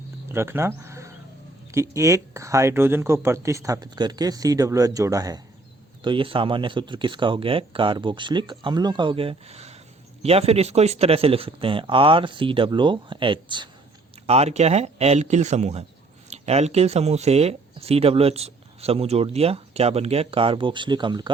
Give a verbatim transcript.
रखना कि एक हाइड्रोजन को प्रतिस्थापित करके सी डब्ल्यू एच जोड़ा है, तो ये सामान्य सूत्र किसका हो गया है, कार्बोक्सिलिक अम्लों का हो गया है। या फिर इसको इस तरह से लिख सकते हैं R C W H. Are क्या है, एल्किल समूह है, एल्किल समूह से सी डब्ल्यू एच समूह जोड़ दिया, क्या बन गया, कार्बोक्सिलिक अम्ल का